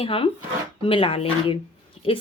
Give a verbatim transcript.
हम मिला लेंगे।